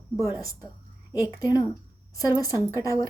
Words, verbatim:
बळ असतं. एक तेणं सर्व संकटावर